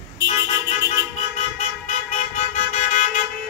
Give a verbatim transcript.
(no speech)